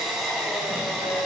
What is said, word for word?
(no speech)